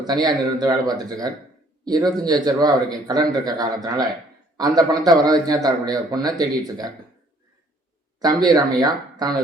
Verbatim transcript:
தனியார் நிறுவனத்தை வேலை பார்த்துட்ருக்கார். இருபத்தஞ்சி லட்ச ரூபா அவருக்கு கடன் இருக்க காரணத்தினால அந்த பணத்தை வரதட்சணையாக தரக்கூடிய ஒரு பொண்ணை தேடிட்டு இருக்கார். தம்பி ராமையா தான்